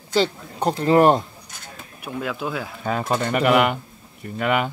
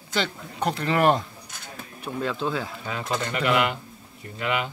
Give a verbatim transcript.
即係確定咯。仲未入到去啊？係啊，確定得㗎啦，完㗎啦。